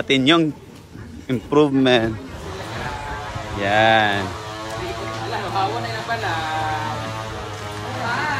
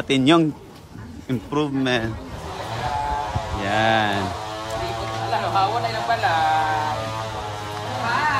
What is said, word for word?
natin yung improvement. Yan.